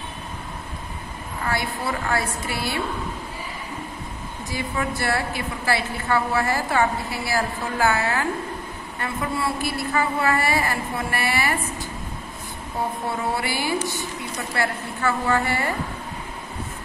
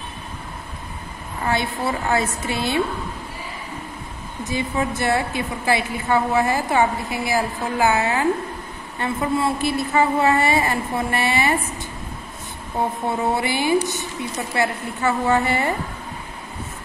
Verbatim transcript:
I for ice cream, J for jug, K for kite लिखा हुआ है तो आप लिखेंगे L for lion, M for monkey लिखा हुआ है, N for nest, O for orange, P for parrot लिखा हुआ है,